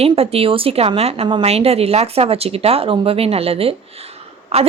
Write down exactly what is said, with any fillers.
பற்றி யோசிக்காமல் நம்ம மைண்டை ரிலாக்ஸாக வச்சுக்கிட்டா ரொம்பவே நல்லது. அது